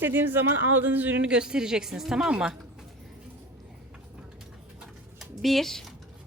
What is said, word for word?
İstediğiniz zaman aldığınız ürünü göstereceksiniz, tamam mı? bir